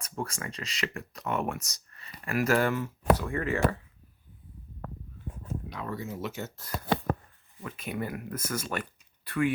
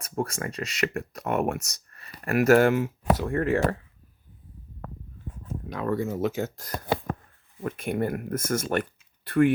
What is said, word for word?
books and I just ship it all at once. And um, so here they are. Now we're gonna look at what came in. This is like two